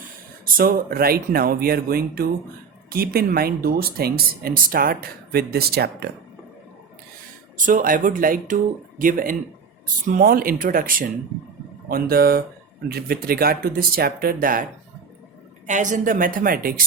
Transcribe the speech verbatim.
So right now we are going to keep in mind those things and start with this chapter. So I would like to give a small introduction on the with regard to this chapter, that as in the mathematics